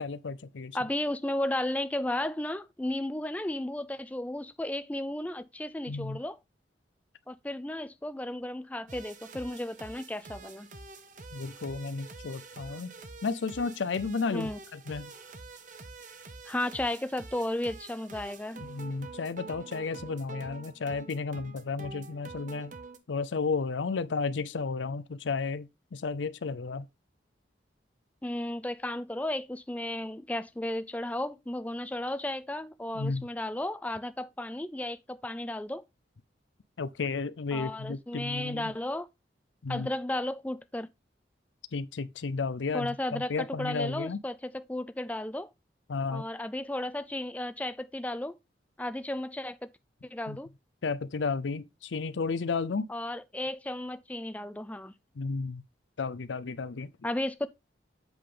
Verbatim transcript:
पहले पढ़ चुकी है अच्छा। अभी उसमें वो डालने के बाद ना, नींबू है ना, नींबू होता है जो, वो उसको एक नींबू ना अच्छे से निचोड़ हम्म, लो। और फिर ना इसको गरम गरम खा के देखो, फिर मुझे बताना कैसा बना। देखो मैंने छोड़ता हूँ। मैं सोच रहा हूँ चाय भी बना लूँ हम्म। घर में। हाँ, चाय के साथ तो और भी अच्छा मजा आएगा। हम्म, चाय बताओ, चाय कैसे बनाओ यार, मैं चाय पीने का मन कर रहा है मुझे तो। मैं असल में थोड़ा सा वो हो रहा हूँ, लेथार्जिक सा हो रहा हूँ, तो चाय के साथ ही अच्छा लगेगा। हम्म तो एक काम करो, एक उसमें गैस पे चढ़ाओ, भगोना चढ़ाओ चाय का, और हम्म, उसमें डालो आधा कप पानी या एक कप पानी डाल दो। ओके। वेट। और उसमें डालो अदरक, डालो कूट कर। ठीक ठीक ठीक, डाल दिया थोड़ा सा डाल अदरक दिया, का पानी टुकड़ा ले डाल लो, दिया। उसको अच्छे से कूट के डाल दो। हाँ। और अभी थोड़ा सा चीनी अ, चाय पत्ती डालो, आधी चम्मच चाय पत्ती डाल दो। चाय पत्ती डाल दी। चीनी थोड़ी सी डाल दूँ? और एक चम्मच चीनी डाल दो, हाँ। हम्म, डाल दी डाल दी डाल दी। अभी इसको